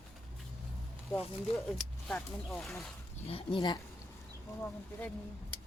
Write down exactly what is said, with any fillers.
ดอกมันเยอะเออตัดมันออกนะนี่ละนี่ละเพราะว่ามันจะได้มี